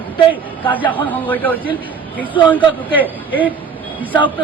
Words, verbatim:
গোটেই কাজিয়াখন সংঘটিত হৈছিল। কিছু সংখ্যক লোকে এই বিচাৰক